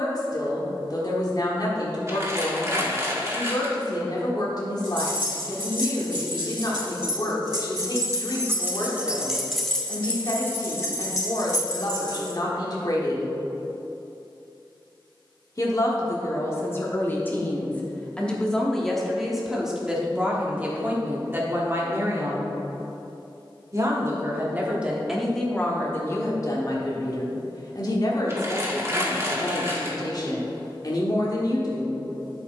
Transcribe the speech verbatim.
Still, though there was now nothing to work for. He worked as he had never worked in his life, and he knew that if he did not put his work, it should take three full words of it, and he set his teeth and swore that the lover should not be degraded. He had loved the girl since her early teens, and it was only yesterday's post that had brought him the appointment that one might marry her. The onlooker had never done anything wronger than you have done, my good reader, and he never expected any temptation, any more than you do.